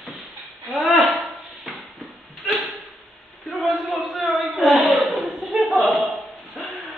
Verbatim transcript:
아! 들어갈 수가 없어요, 이거.